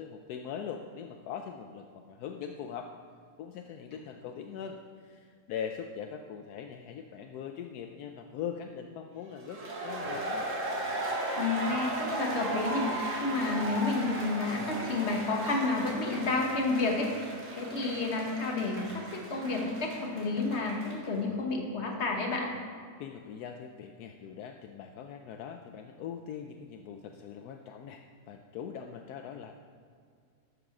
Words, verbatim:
mục tiêu mới luôn. Nếu mà có thêm nguồn lực hoặc là hướng dẫn phù hợp cũng sẽ thể hiện tinh thần cầu tiến hơn. Đề xuất giải pháp cụ thể này hãy giúp bạn vừa chuyên nghiệp nha, mà vừa khẳng định mong muốn là rất là nghe rất là hợp lý này. Nhưng mà nếu mình đã trình bày khó khăn mà vẫn bị giao thêm việc ấy, thế thì làm sao để sắp xếp công việc một cách hợp lý mà kiểu như không bị quá tải ấy bạn? Khi mà bị giao thêm việc nha, dù đã trình bày khó khăn rồi đó, thì bạn nên ưu tiên những cái nhiệm vụ thật sự là quan trọng nè, và chủ động là trao đổi lại